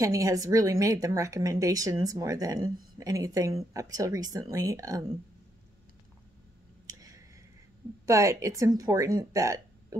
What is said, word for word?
Kenny has really made them recommendations more than anything up till recently. Um, but it's important that